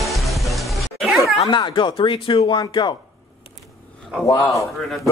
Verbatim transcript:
I'm not. Go. Three, two, one, go. Oh, wow.